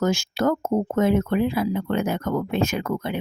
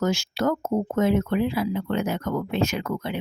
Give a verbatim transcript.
গোশত কুকারে করে রান্না করে দেখাবো প্রেসার কুকারে।